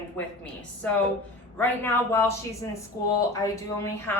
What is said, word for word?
with me. So right now, while she's in school, I do only have